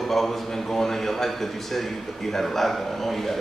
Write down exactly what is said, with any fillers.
about what's been going on in your life, because you said you you had a lot going on. You got